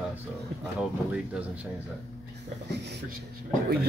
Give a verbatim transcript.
So I hope Malik doesn't change that. Appreciate you.